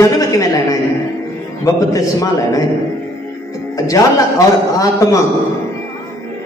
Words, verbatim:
जन्म किवें लेना है, बपतिस्मा लेना है। जल और आत्मा